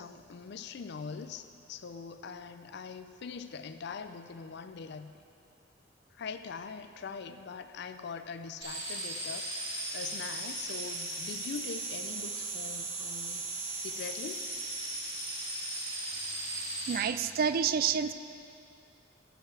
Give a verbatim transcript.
some mystery novels. So, and I finished the entire book in one day. Like I tried, tried, but I got uh, distracted with the uh, snacks. So, did you take any books home um, secretly? Night study sessions